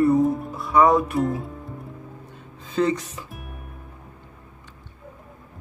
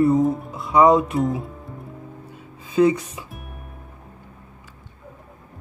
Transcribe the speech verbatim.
you how to fix